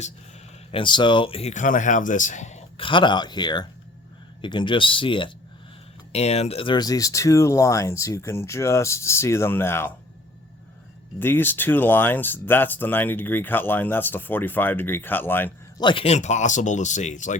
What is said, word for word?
And so you kind of have this cutout here. You can just see it. And there's these two lines. You can just see them now. These two lines, that's the ninety degree cut line, that's the forty-five degree cut line. Like impossible to see. It's like